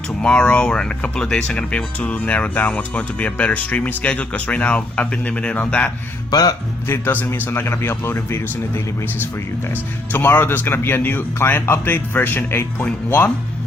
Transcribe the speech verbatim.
tomorrow or in a couple of days I'm going to be able to narrow down what's going to be a better streaming schedule, because right now I've been limited on that. But it doesn't mean I'm not going to be uploading videos on a daily basis for you guys. Tomorrow there's going to be a new client update, version eight point one.